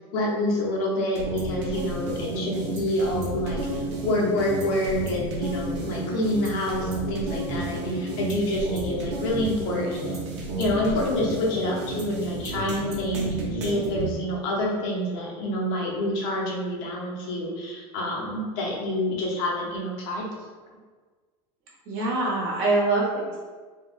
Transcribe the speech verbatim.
let loose a little bit because, you know, it shouldn't be all like work, work, work, and you know, like cleaning the house and things like that. I, I do just think it's like really important, you know, important to switch it up too and like try new things and see if there's, you know, other things that, you know, might recharge and rebalance you um that you just haven't, you know, tried before. Yeah, I love that you